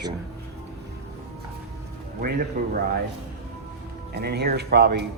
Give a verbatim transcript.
Winnie the Pooh ride. And then here's probably